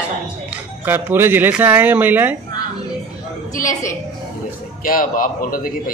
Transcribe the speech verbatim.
पूरे जिले से आए हैं महिलाएं? जिले से। क्या आप बोल रहे थे कि